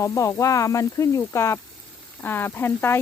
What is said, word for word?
หมอบอกว่ามันขึ้นอยู่กับแผ่นไต